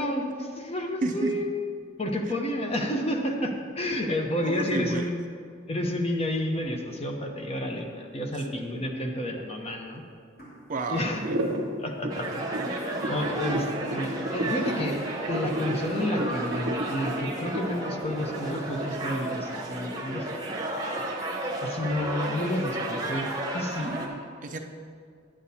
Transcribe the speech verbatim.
Se for basura. Porque podía. Eh, podía ser eres un, eres un niño ahí medio sociópata y órale, adiós al pingüino enfrente de la mamá, ¿no? Wow. No, pues, fíjate que la canción de la que, la que creo que menos cosas como cosas históricas así no me lo expliqué así.